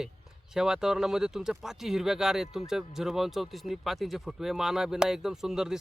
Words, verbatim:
ह्या वातावरणामध्ये तुमच्या पाती हिरव्यागार आहेत, तुमच्या झिरो बावन चौतीसनी पातींचे फुटवे, माना बिना एकदम सुंदर दिसतात.